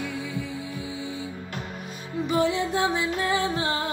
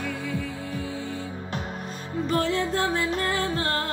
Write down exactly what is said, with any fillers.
bolha da venena.